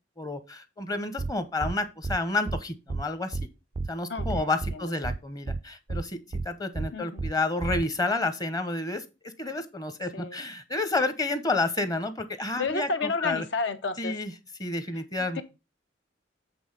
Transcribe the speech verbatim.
o complementos como para una cosa, un antojito, ¿no? Algo así. O sea, no son como Okey, básicos entiendo. de la comida, pero sí sí trato de tener todo el Ujú. cuidado, revisar alacena, pues, es es que debes conocer, ¿no? Sí. Debes saber qué hay en tu alacena, ¿no? Porque, ah, Debes de voy a estar bien comprar. organizada, entonces. Sí, sí, definitivamente.